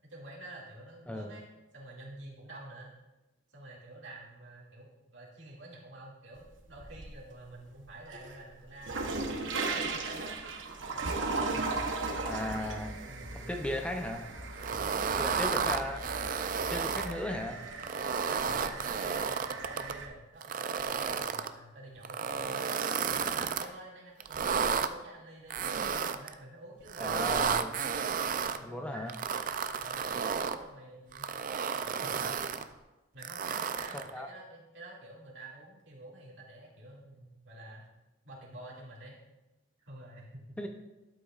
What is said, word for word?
Nói chung quán đó là kiểu nó cũng lớn Ừ. ấy, xong rồi nhân viên cũng đông nữa, xong rồi kiểu làm mà kiểu gọi là chuyên nghiệp quán nhậu mà không, kiểu đôi khi mà mình cũng phải là ra À, tiếp bia khách hả? Là tiếp được à, tiếp được khách nữ hả? À, muốn hả? Không sao. Cái đó kiểu người ta uống khi uống thì người ta để kiểu gọi là bo tiền bo cho mình ấy, không rồi